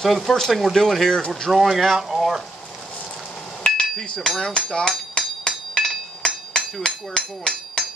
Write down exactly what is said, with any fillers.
So the first thing we're doing here is we're drawing out our piece of round stock to a square point.